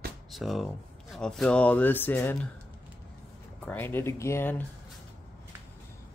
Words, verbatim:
So I'll fill all this in, grind it again.